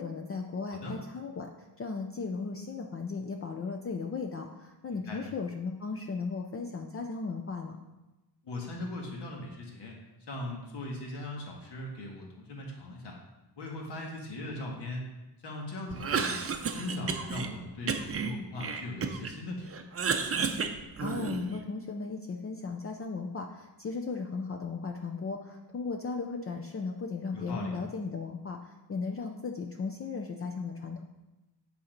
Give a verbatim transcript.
对吧？在国外开餐馆，这样呢既融入新的环境，也保留了自己的味道。那你平时有什么方式能够分享家乡文化吗？我参加过学校的美食节，像做一些家乡小吃给我同学们尝一下。我也会发一些节日的照片，像这样子的分享，让我对食物文化具有了一些新的体会。哦，和同学们一起分享家乡文化，其实就是很好的文化传播。通过交流和展示呢，不仅让别有道理，人了解你的文化，也能让自己重新认识家乡的传统。